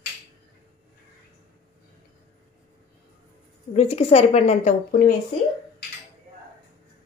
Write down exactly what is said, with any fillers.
రుచికి సరిపడినంత ఉప్పుని వేసి